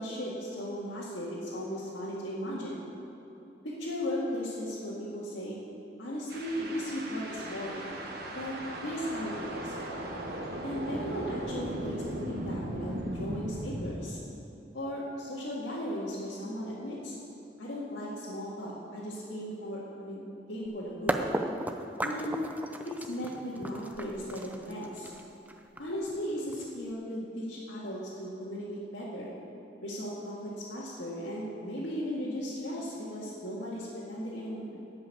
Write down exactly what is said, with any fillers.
ship so massive it's almost funny to imagine. Picture workplaces where people say, honestly, this requires work, but here's how it is. And everyone actually gives the feedback without drawing stickers. Or social gatherings where someone admits, I don't like small talk, I just came for, I mean, came for the food. And it's met with laughter instead of offense. Honesty is a skill to teach adults to communicate better, resolve conflicts faster, and maybe even reduce stress because no one is pretending anymore.